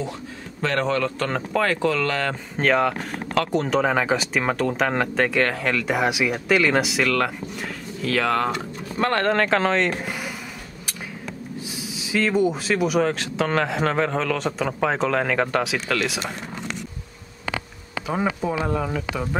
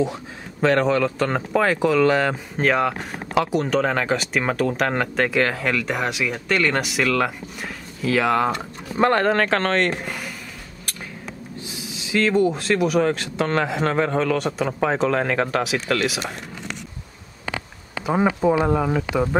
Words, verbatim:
verhoilut tonne paikoilleen ja akun todennäköisesti mä tuun tänne tekee, eli tehdään siihen teline sillä. Ja mä laitan eka noi sivu, sivusuojukset tonne, noin verhoiluosat tonne paikoilleen, niin katsotaan sitten lisää. Tonne puolelle on nyt tuo